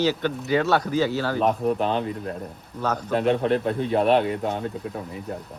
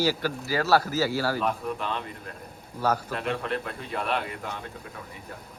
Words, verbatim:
ਇੱਕ ਡੇਢ ਲੱਖ ਦੀ ਹੈਗੀ ਨਾ ਵੀ ਲੱਖ ਤਾਂ ਵੀਰ ਬੈਠ ਲੱਖ ਡੰਗਰ ਫੜੇ ਪਸ਼ੂ ਜ਼ਿਆਦਾ ਆ ਗਏ ਤਾਂ ਵੀ ਘਟਾਉਣੇ ਹੀ ਚੱਲਦਾ